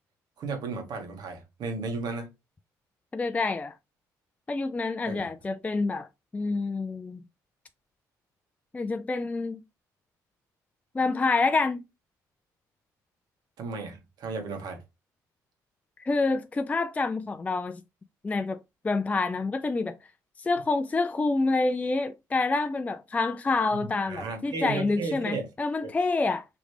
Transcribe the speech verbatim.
คุณอยากเป็นหมาป่าหรือแวมไพร์ในในยุคนั้นนะถ้าเลือกได้เหรอถ้ายุคนั้นอาจจะจะเป็นแบบอืมอยากจะเป็นแวมไพร์แล้วกันทำไมอ่ะทำไมอยากเป็นแวมไพร์คือคือภาพจำของเราในแบบแวมไพร์นะมันก็จะมีแบบเสื้อคงเสื้อคลุมอะไรอย่างนี้กลายร่างเป็นแบบค้างคาวตามแบบที่ใจนึกใช่ไหมเออมันเท่อะ